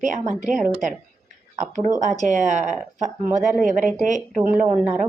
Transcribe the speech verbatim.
ఆ మంత్రి అడుగుతాడు. అప్పుడు ఆ మొదలు ఎవరైతే రూమ్లో ఉన్నారో